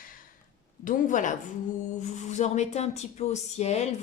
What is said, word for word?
Donc voilà, vous, vous vous en remettez un petit peu au ciel.